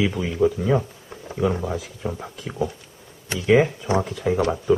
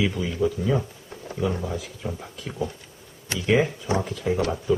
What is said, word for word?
이 부위거든요. 이거는 뭐 아시겠지만 박히고, 이게 정확히 자기가 맞도록